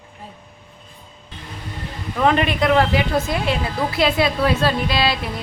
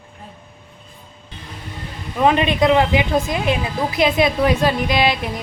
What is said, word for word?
રોંઢડી કરવા બેઠો છે, એને દુખે છે તોય જો નિરાય કે